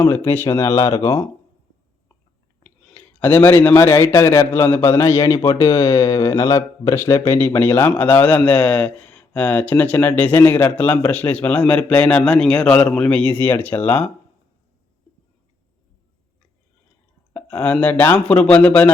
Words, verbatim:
நம்மளுக்கு ஃபினிஷ் வந்து நல்லாயிருக்கும். அதே மாதிரி இந்த மாதிரி ஹைட் ஆகிற இடத்துல வந்து பார்த்தீங்கன்னா ஏணி போட்டு நல்லா ப்ரஷ்லேயே பெயிண்டிங் பண்ணிக்கலாம். அதாவது அந்த சின்ன சின்ன டிசைன் இருக்கிற இடத்துலலாம் ப்ரஷ்ல யூஸ் பண்ணலாம். இது மாதிரி பிளெயினாக இருந்தால் நீங்கள் ரோலர் மூலியமாக ஈஸியாக அடிச்சிடலாம். அந்த டேம் ப்ரூஃப் வந்து பார்த்தீங்கன்னா